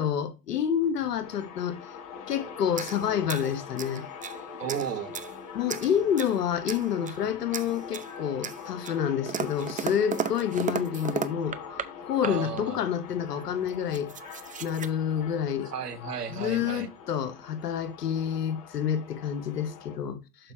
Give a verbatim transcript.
と、インドはちょっと結構サバイバルでしたね。おお。もうインドはインドのフライトも結構タフなんですけど、すっごいディマンディングでもうコールなどこから鳴ってんだかわかんないぐらい鳴るぐらい、はいはいはいはい。ずっと働き詰めって感じですけど